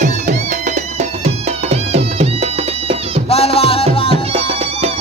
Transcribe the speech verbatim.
(no speech)